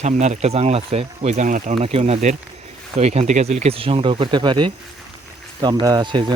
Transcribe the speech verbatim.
সামনে আর একটা জানলা আছে, ওই জানলাটাও নাকি ওনাদের। তো এখান থেকে যদি কিছু সংগ্রহ করতে পারি তো আমরা সেই